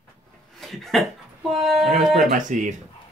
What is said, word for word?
What? I'm gonna spread my seed.